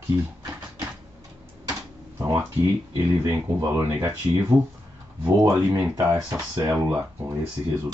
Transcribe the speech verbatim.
aqui. Então aqui ele vem com valor negativo. Vou alimentar essa célula com esse resultado.